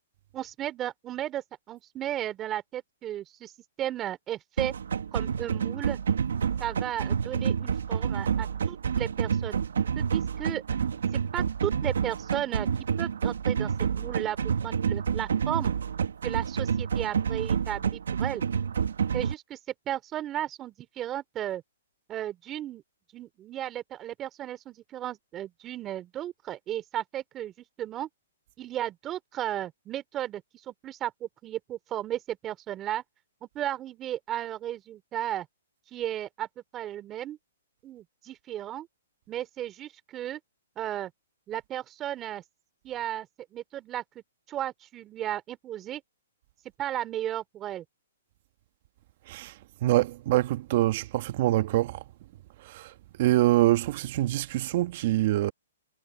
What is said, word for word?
On se met dans, on met dans sa- on se met dans la tête que ce système euh, est fait comme un moule, ça va donner une forme à, à toutes les personnes. Tandis que c'est pas toutes les personnes euh, qui peuvent entrer dans cette moule-là pour prendre le- la forme que la société a préétablie pour elles. C'est juste que ces personnes-là sont différentes euh, euh, d'une, d'une, il y a les, per- les personnes, elles sont différentes euh, d'une euh, d'autre, et ça fait que justement, il y a d'autres euh, méthodes qui sont plus appropriées pour former ces personnes-là. On peut arriver à un résultat qui est à peu près le même ou différent, mais c'est juste que euh, la personne euh, qui a cette méthode-là que toi, tu lui as imposée, c'est pas la meilleure pour elle. Ouais, bah écoute, euh, je suis parfaitement d'accord. Et euh, je trouve que c'est une discussion qui, euh,